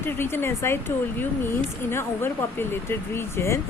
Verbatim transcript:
Region, as I told you, means in an overpopulated region